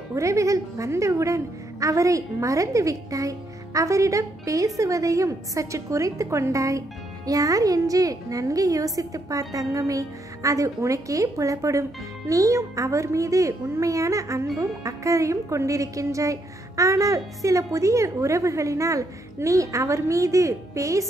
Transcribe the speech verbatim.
உறவுகள் வந்தவுடன் அவரை மறந்து விட்டாய். அவரிடம் பேசுவதையும் சற்று குறைத்து கொண்டாய். யார் என்று நன்கு யோசித்து பார்த்தங்கமே, அது உனக்கே புலப்படும். நீயும் அவர் மீது உண்மையான அன்பும் அக்கறையும் கொண்டிருக்கின்றாய். ஆனால் சில புதிய உறவுகளினால் நீ அவர் மீது பேச